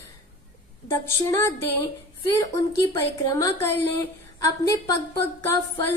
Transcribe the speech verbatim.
दक्षिणा दें, फिर उनकी परिक्रमा कर लें। अपने पग पग का फल